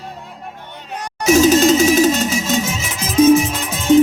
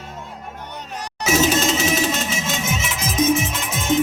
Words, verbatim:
(no speech)